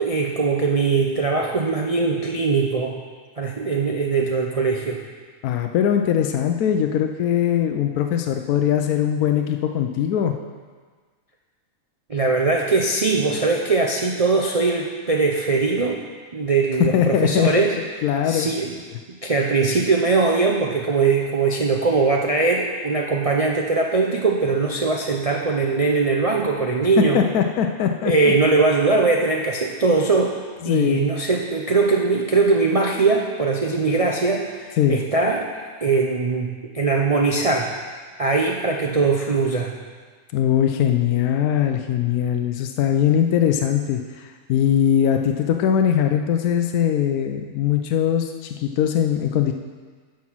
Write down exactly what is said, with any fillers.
Eh, como que mi trabajo es más bien clínico para- en- en- dentro del colegio. Ah, pero interesante. Yo creo que un profesor podría ser un buen equipo contigo. La verdad es que sí, vos sabés que así todo soy el preferido de los profesores, Claro. sí, que al principio me odian porque como, como diciendo, ¿cómo va a traer un acompañante terapéutico, pero no se va a sentar con el nene en el banco, con el niño? Eh, no le va a ayudar, voy a tener que hacer todo yo. Y Sí, no sé, creo que mi, creo que mi magia, por así decir, mi gracia, sí. está en, en armonizar ahí para que todo fluya. Uy, genial, genial. Eso está bien interesante. Y a ti te toca manejar entonces eh, muchos chiquitos en, en condiciones.